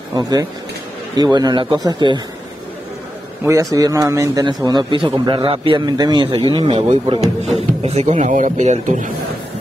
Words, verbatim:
Ok. Y bueno, la cosa es que voy a subir nuevamente en el segundo piso, comprar rápidamente mi desayuno y me voy porque estoy con la hora para ir al tour.